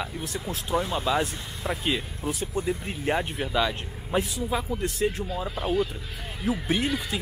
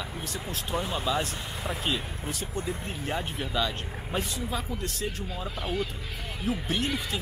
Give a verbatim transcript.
E você constrói uma base para quê? Para você poder brilhar de verdade. Mas isso não vai acontecer de uma hora para outra. E o brilho que tem